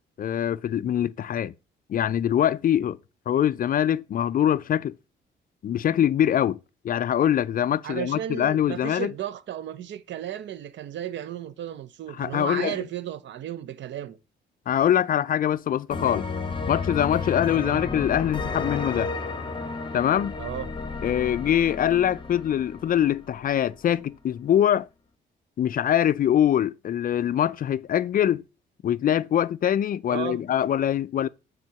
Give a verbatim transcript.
آه، في ال- من الاتحاد. يعني دلوقتي حقوق الزمالك مهدورة بشكل بشكل كبير قوي. يعني هقول لك زي ماتش زي ماتش علشان الاهلي مفيش والزمالك. الضغط او مفيش الكلام اللي كان زي بيعمله مرتضى منصور، ه- كان هو هقول لك عارف يضغط عليهم بكلامه. هقول لك على حاجه بس بسيطه خالص. ماتش زي ماتش الاهلي والزمالك اللي الاهلي انسحب منه ده، تمام. اه. آه، جه قال لك فضل فضل الاتحاد ساكت اسبوع، مش عارف يقول ال- الماتش هيتأجل ويتلعب في وقت تاني ولا اه. يبقى ولا ولا